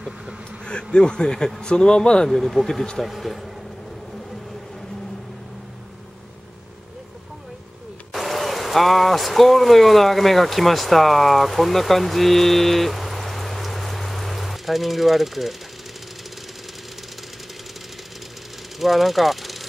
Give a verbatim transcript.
でもね、そのまんまなんだよね、ボケてきたって。あー、スコールのような雨が来ました。こんな感じ。タイミング悪く。うわ、なんか